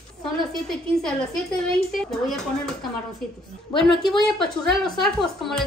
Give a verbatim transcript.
Son las siete quince, a las siete veinte le voy a poner los camaroncitos. Bueno, aquí voy a apachurrar los ajos, como les